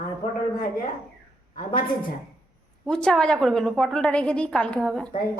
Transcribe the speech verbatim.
আর পটল ভাজা আর মাছের ঝাল। উচ্ছা ভাজা করে ফেলবো, পটলটা রেখে দিই, কালকে হবে। তাই